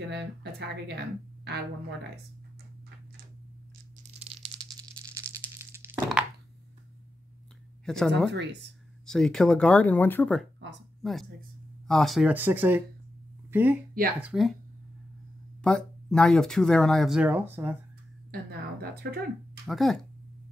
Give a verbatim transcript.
gonna attack again. Add one more dice. Hits on, on what? Threes. So you kill a guard and one trooper. Awesome. Nice. Ah, uh, so you're at six A P? Yeah. X P. But now you have two there and I have zero. So that... And now that's her turn. Okay.